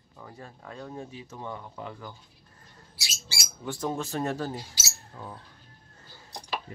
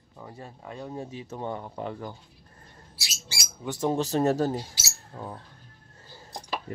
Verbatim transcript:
O, dyan. Ayaw niya dito mga kapagaw. Gustong gusto niya dun eh. O.